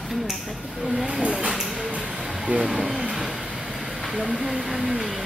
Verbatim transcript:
nhưng mà phải thích con gái là lùn lùn hơn anh nhiều.